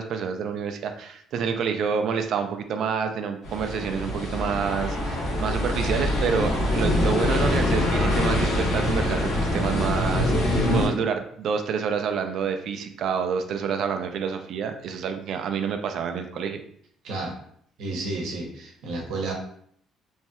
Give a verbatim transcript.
personas de la universidad. Entonces en el colegio molestaba un poquito más, tenía conversaciones un poquito más, más superficiales, pero lo, lo bueno de la universidad es que hay gente más dispuesta a conversar en estos temas más. Podemos durar dos, tres horas hablando de física o dos, tres horas hablando de filosofía. Eso es algo que a mí no me pasaba en el colegio. Claro, y sí, sí, en la escuela